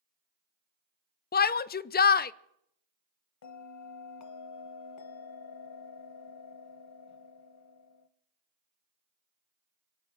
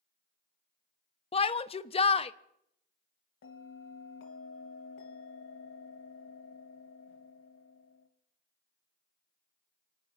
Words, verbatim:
Why won't you die?